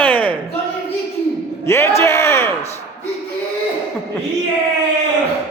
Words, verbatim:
Jedziesz!